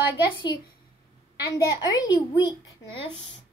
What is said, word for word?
I guess you... And their only weakness